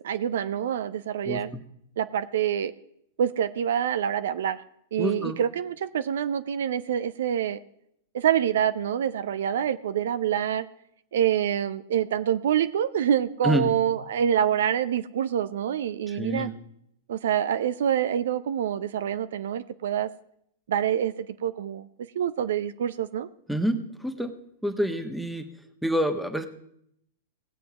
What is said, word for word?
ayuda, ¿no?, a desarrollar Justo. la parte, pues, creativa a la hora de hablar. Y y Justo. creo que muchas personas no tienen ese ese esa habilidad, ¿no?, desarrollada, el poder hablar, em, eh, tanto en público Ujú. como elaborar discursos, ¿no? Y y mira, Sí. o sea, a eso ha ido como desarrollándote, ¿no?, el que puedas dar e este tipo como, pues sí, justo de discursos, ¿no? Ujú, justo, justo, y y digo, a veces